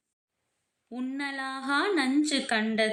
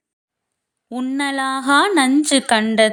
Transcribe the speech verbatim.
உண்ணலாகா நஞ்சு கண்ட